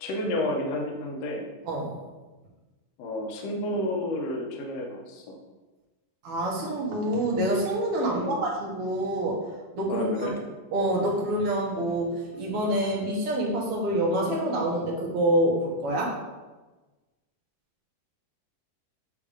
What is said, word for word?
최근 영화긴 하긴 한데 어 승부를 최근에 봤어. 아, 승부. 내가 승부는 안 음. 봐가지고, 너 아, 그러면, 그래? 어, 너 그러면 뭐, 이번에 미션 임파서블 영화 새로 나오는데 그거 볼 거야?